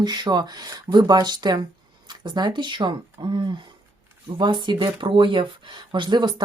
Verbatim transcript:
що ви бачите, знаєте що, у вас іде прояв, можливо,